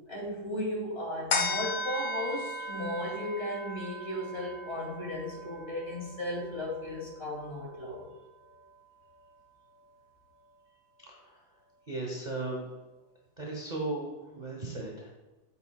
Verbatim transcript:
and who you are, not for how small you can make yourself. Confidence rooted in self love feels calm, not loud. Yes, um, that is so well said.